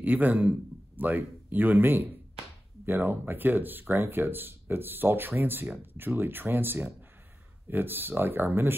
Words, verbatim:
even like you and me, you know, my kids, grandkids, it's all transient, Julie, transient. It's like our ministry